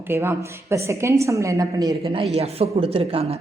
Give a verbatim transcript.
ஓகேவா? இப்போ செகண்ட் சம்மில் என்ன பண்ணியிருக்குன்னா எஃப் கொடுத்துருக்காங்க.